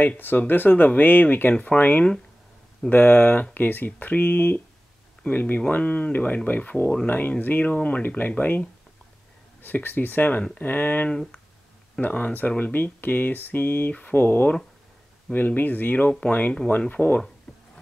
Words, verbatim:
Right, so this is the way we can find the K C three will be one divided by four ninety multiplied by sixty-seven, and the answer will be K C four will be zero point one four.